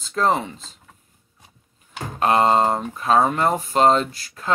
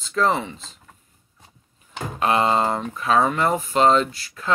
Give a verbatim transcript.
scones. Um, caramel fudge